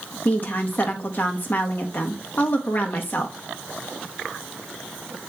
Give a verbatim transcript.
"Meantime," said Uncle John, smiling at them, "I'll look around myself."